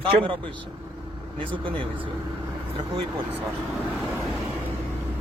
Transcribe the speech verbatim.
Камера пише. Не зупинились ви. Страховий поліс ваш.